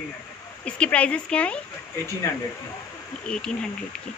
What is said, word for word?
इसकी प्राइजेस क्या है? एटीन हंड्रेड की। एटीन हंड्रेड की।